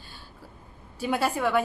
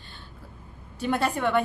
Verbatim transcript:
Terima kasih, Bapak.